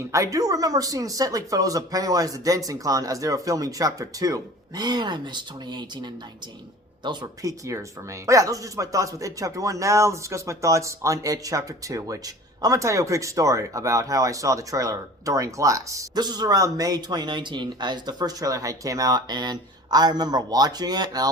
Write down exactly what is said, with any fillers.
I do remember seeing set-leak photos of Pennywise the Dancing Clown as they were filming Chapter two. Man, I miss twenty eighteen and nineteen. Those were peak years for me. But yeah, those are just my thoughts with It Chapter one. Now, let's discuss my thoughts on It Chapter two, which I'm gonna tell you a quick story about how I saw the trailer during class. This was around May twenty nineteen as the first trailer had came out, and I remember watching it, and I